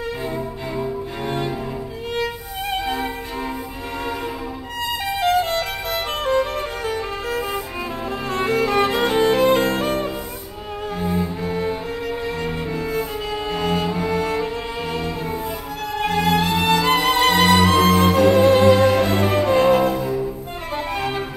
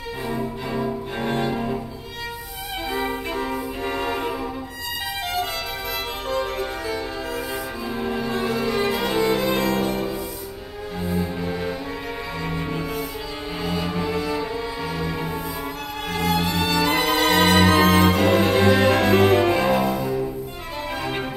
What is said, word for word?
(no speech)